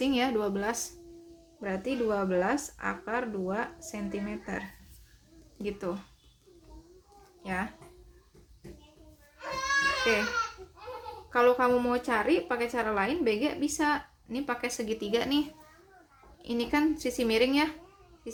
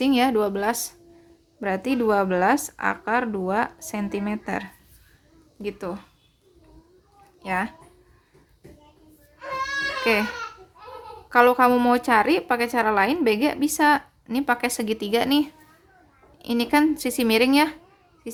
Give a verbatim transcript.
Ting ya dua belas. Berarti dua belas akar dua sentimeter. Gitu. Ya. Oke. Kalau kamu mau cari pakai cara lain, B G bisa. Ini pakai segitiga nih. Ini kan sisi miring ya.